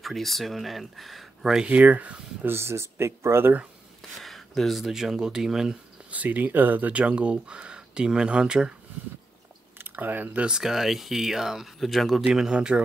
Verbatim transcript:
pretty soon. And right here, this is his big brother. This is the Jungle Demon C D, uh, the Jungle Demon Hunter. And this guy, he, um, the Jungle Demon Hunter